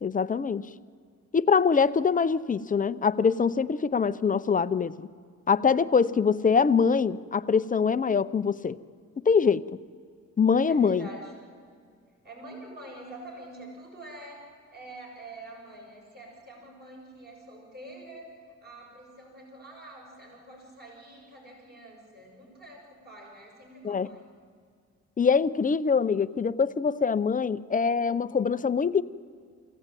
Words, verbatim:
Exatamente. E para a mulher tudo é mais difícil, né? A pressão sempre fica mais pro nosso lado mesmo. Até depois que você é mãe, a pressão é maior com você. Não tem jeito. Mãe é mãe. É, é mãe é mãe, exatamente. É tudo é, é, é a mãe. É, se, é, se é uma mãe que é solteira, a pressão vai falar, ah, você não pode sair, cadê a criança? Nunca é o pai, né? É sempre a mãe. É. E é incrível, amiga, que depois que você é mãe, é uma cobrança muito